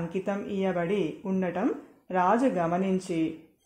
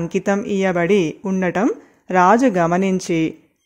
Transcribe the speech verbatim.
అంకితం ఇయ్యబడి ఉండటం రాజు గమనించి